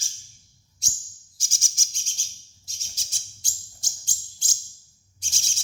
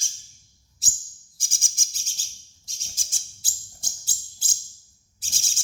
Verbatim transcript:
(no speech)